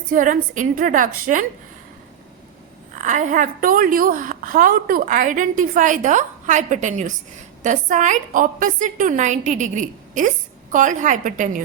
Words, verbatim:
theorem's introduction, I have told you how to identify the hypotenuse. The side opposite to ninety degree is called hypotenuse.